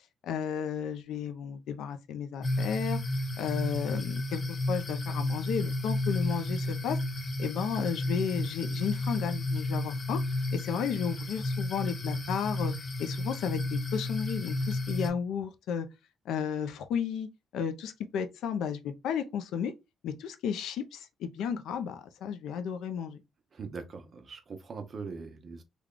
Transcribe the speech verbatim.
Heu, je vais bon débarrasser mes affaires, hem, quelquefois je dois faire à manger et le temps que le manger se fasse et ben, heu, je vais j'ai j'ai une fringale, donc je vais avoir faim et c'est vrai que je vais ouvrir souvent les placards, heu et souvent ça va être des cochonneries, donc tout ce qui est yaourt, heu heu, fruits, heu, tout ce qui peut être sain, bah, je vais pas les consommer, mais tout ce qui est chips et bien gras, bah, ça je vais adorer manger. D'accord, je comprends un peu les les